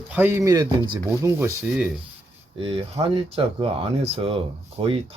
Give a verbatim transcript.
파임이라든지 모든 것이 이 한일자 그 안에서 거의